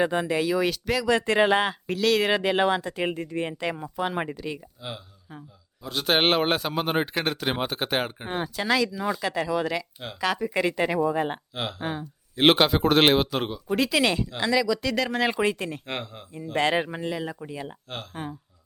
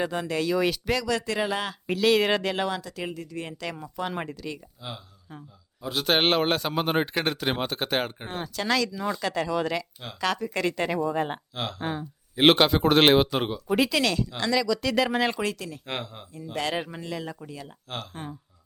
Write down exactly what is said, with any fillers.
ಅದೊಂದು ಅಯ್ಯೋ ಇಷ್ಟು ಬೇಗ ಬರ್ತಿರಲ್ಲ, ಇಲ್ಲೇ ಇದಿರೋದೆಲ್ಲವ ಅಂತ ತಿಳಿದಿದ್ವಿ ಅಂತ ಫೋನ್ ಮಾಡಿದ್ರಿ. ಈಗ ಅವ್ರ ಜೊತೆ ಎಲ್ಲ ಒಳ್ಳೆ ಸಂಬಂಧನೂ ಇಟ್ಕೊಂಡಿರ್ತೀರಿ, ಮಾತುಕತೆ ಆಡ್ಕೊಂಡು ಚೆನ್ನಾಗಿದ್ ನೋಡ್ಕತಾರೆ. ಹೋದ್ರೆ ಕಾಫಿ ಕರೀತಾರೆ, ಹೋಗಲ್ಲ. ಇಲ್ಲೂ ಕಾಫಿ ಕುಡ್ದಿಲ್ಲ ಇವತ್ತಿನವರೆಗೂ? ಕುಡಿತೀನಿ, ಅಂದ್ರೆ ಗೊತ್ತಿದ್ದಾರ ಮನೇಲಿ ಕುಡಿತೀನಿ, ಇನ್ ಬೇರೆ ಮನೇಲೆಲ್ಲ ಕುಡಿಯಲ್ಲ.